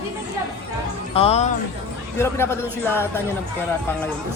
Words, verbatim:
Ah, pero pinapadala sila Tanya ng pera pa ngayon.